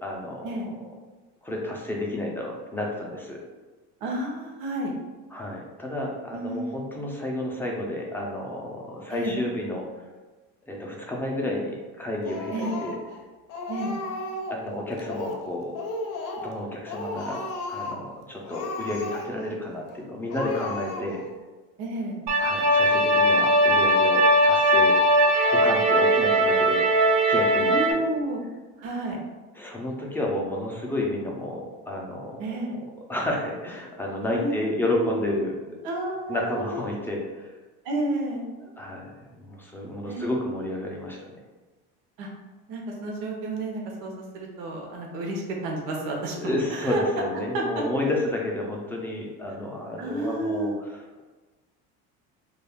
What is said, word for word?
あの、ええ。これ達成できないとなってたんです。ああ、はい。はい。ただ、あの、もうほんとの最後の最後で、あの、最ええ。終日の、えっと、ふつかまえぐらいに会議をええ。開いてええ。あの、お客様をこう、どのお客様なら、あの、ちょっと売り上げ立てられるかなっていうのをみんなで考えてええ。はい、最終的には売り上げを達成、ドカンって大きな金額で契約になって。おお、はい。その時はもうものすごいみんなもう、あの、ええ。はい、あの、泣いて喜んでるあ仲間もいあ。てええ。はい、もうそれものすごく盛り上がりましたね。あ、なんかその状況をね、なんか想像すると、あ、なんか嬉しく感じます、私も。う、そうですよね。もう思い出すだけでほんとに、あの、あれはもう